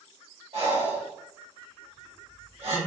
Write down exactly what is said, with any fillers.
(no speech)